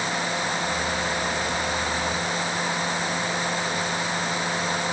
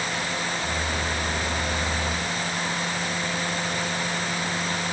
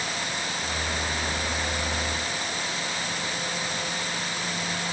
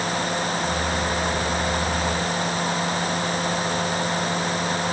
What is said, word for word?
(no speech)